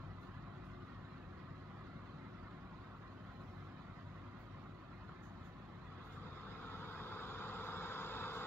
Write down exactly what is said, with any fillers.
(no speech)